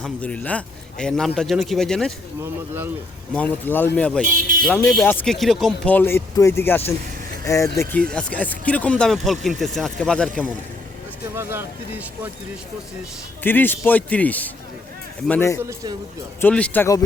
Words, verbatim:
আলহামদুলিল্লাহ। এর নামটার জন্য কি ভাই জানেন? মোহাম্মদ লাল মিয়া। মোহাম্মদ লাল মিয়া ভাই। লাল মিয়া ভাই, আজকে কীরকম ফল, একটু এইদিকে আসেন দেখি। আজকে আজকে কীরকম দামে ফল কিনতেছেন? আজকে বাজার কেমন? আজকে বাজার তিরিশ পঁয়ত্রিশ পঁচিশ। তিরিশ পঁয়ত্রিশ মানে চল্লিশ টাকা।